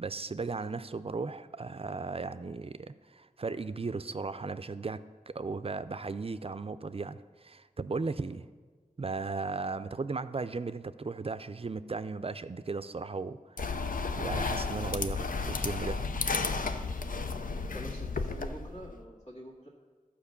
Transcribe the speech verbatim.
بس باجي على نفسي وبروح آه يعني فرق كبير الصراحة. أنا بشجعك وبحييك على النقطة دي يعني. طب بقول لك إيه، ما ما تاخدني معاك بقى الجيم اللي أنت بتروحه ده، عشان الجيم بتاعي ما بقاش قد كده الصراحة، و يعني حاسس إن أنا أغير في الجيم ده. خلاص انت فاضي بكره؟ فاضي بكره